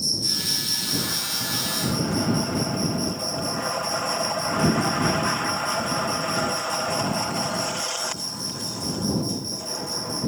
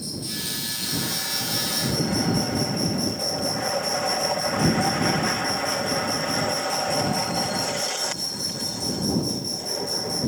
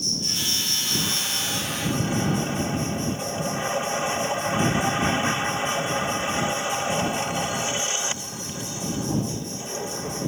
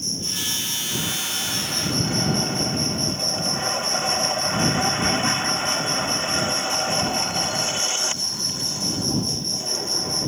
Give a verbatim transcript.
(no speech)